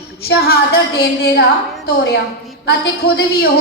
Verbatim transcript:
ਸ਼ਹਾਦਤ ਦੇਣ ਦੇ ਰਾਹ ਤੋਰਿਆ ਅਤੇ ਖੁਦ ਵੀ ਉਹ